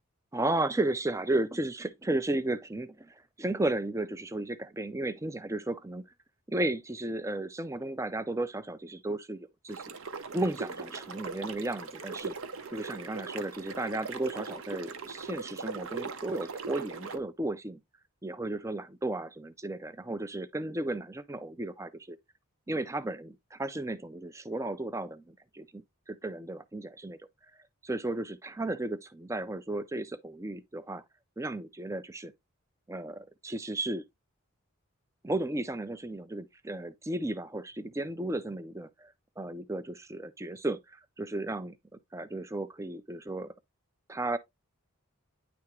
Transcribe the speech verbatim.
哦，确实是啊，就是确实确确实是一个挺深刻的一个就是说一些改变。因为听起来就是说可能因为其实，呃，生活中大家多多少少其实都是有自己梦想中成为的那个样子，但是就是像你刚才说的，其实大家多多少少在现实生活中都有拖延，都有惰性，也会就是说懒惰啊什么之类的。然后就是跟这个男生的偶遇的话，就是因为他本人他是那种就是说到做到的那种感觉，听这的人对吧？听起来是那种。所以说就是他的这个存在，或者说这一次偶遇的话，让你觉得就是，呃，其实是某种意义上来说是一种这个呃激励吧，或者是一个监督的这么一个呃一个就是呃角色，就是让呃就是说可以就是说他